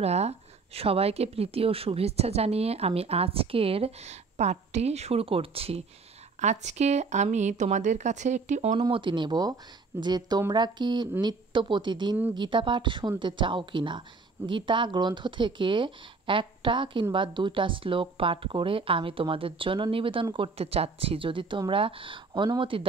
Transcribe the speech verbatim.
সবাইকে প্রীতি ও শুভেচ্ছা জানিয়ে আমি আজকের পাঠটি শুরু করছি। আজকে আমি তোমাদের কাছে একটি অনুমতি নেব যে তোমরা কি নিত্য প্রতিদিন গীতা পাঠ শুনতে চাও কি না। গীতা গ্রন্থ থেকে একটা কিংবা দুইটা শ্লোক পাঠ করে আমি তোমাদের জন্য নিবেদন করতে চাচ্ছি। যদি তোমরা অনুমতি